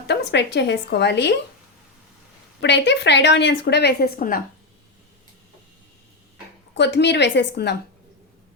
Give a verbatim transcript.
మొత్తం స్ప్రెడ్ చేసేసుకోవాలి. ఇప్పుడైతే ఫ్రైడ్ ఆనియన్స్ కూడా వేసేసుకుందాం. కొత్తిమీర వేసేసుకుందాం.